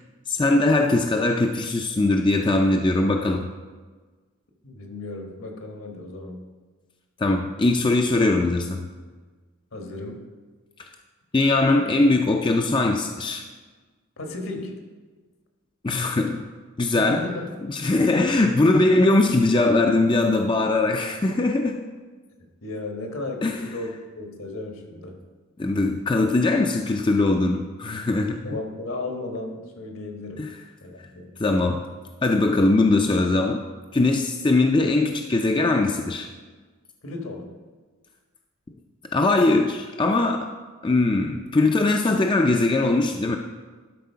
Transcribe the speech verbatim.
Sen de herkes kadar kültürsüzsündür diye tahmin ediyorum. Bakalım. Bilmiyorum. Bakalım hadi o zaman. Tamam. İlk soruyu soruyorum hazırsan. Hazırım. Dünyanın en büyük okyanusu hangisidir? Pasifik. Güzel. Bunu bekliyormuş gibi cevap verdim bir anda bağırarak. Ya ne kadar kötü olacağım şimdi. Kanıtlayacak mısın kültürlü olduğunu? Tamam, bunu almadan söyleyebilirim. Tamam. Hadi bakalım bunu da soracağım. Güneş sisteminde en küçük gezegen hangisidir? Plüton. Hayır ama hmm, Plüton en son tekrar gezegen olmuş değil mi?